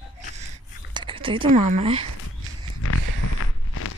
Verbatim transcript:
Tak tutaj to mamy.